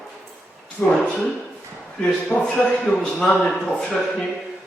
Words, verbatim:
Trójcy, który jest powszechnie uznany, powszechnie